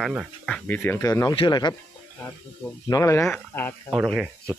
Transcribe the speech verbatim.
ร้านน่ะอ่ะมีเสียงเธอน้องชื่ออะไรครับอาร์ตครับผมน้องอะไรนะอาร์ตครับโอเคสุด